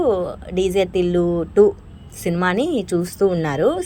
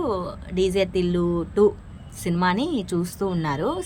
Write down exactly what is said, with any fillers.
DJ Tillu two సినిమాని చూస్తూ ఉన్నారు.